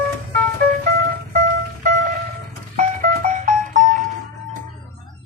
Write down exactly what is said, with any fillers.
(no speech)